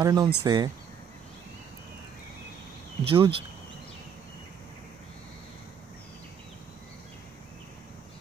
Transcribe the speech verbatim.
कारणों से जूझ